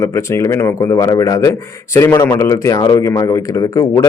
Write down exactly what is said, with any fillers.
பிரச்சனைகளுமே நமக்கு வந்து வரவிடாது. செரிமான மண்டலத்தை ஆரோக்கியமாக வைக்கிறதுக்கு உடல்